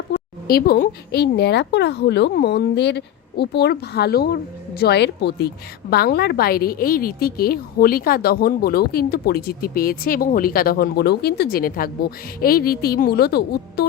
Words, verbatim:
এবং এই ন্যাড়াপোড়া হলো মন্দের উপর ভালো জয়ের প্রতীক। বাংলার বাইরে এই রীতিকে হোলিকা দহন বলেও কিন্তু পরিচিতি পেয়েছে এবং হোলিকা দহন বলেও কিন্তু জেনে থাকবো। এই রীতি মূলত উত্তর